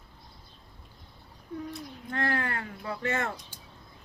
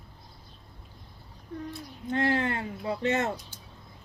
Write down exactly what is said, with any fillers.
นั่นบอกแล้ว